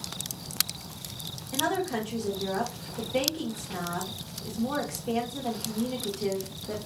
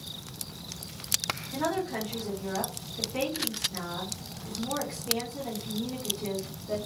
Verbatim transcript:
In other countries in Europe, the baking snob is more expansive and communicative than